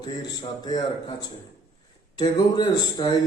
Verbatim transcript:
সাথে আর কাছে টেগোরের স্টাইল